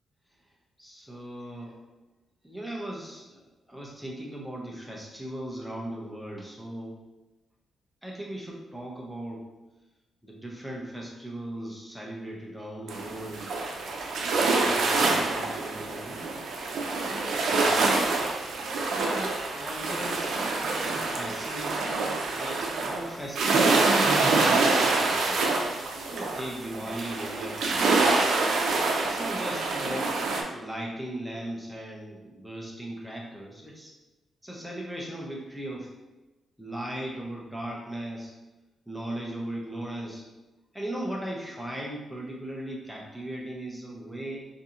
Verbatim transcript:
So, you know, I was I was thinking about the festivals around the world. So, I think we should talk about the different festivals celebrated around the world in different countries. You know, so uh, you know, I find it fascinating uh, how festivals differ worldwide. You know, take Diwali in India, for example. It's not just about lighting lamps and bursting crackers. It's it's a celebration of victory of light over darkness, knowledge over ignorance. And you know what I find particularly captivating is the way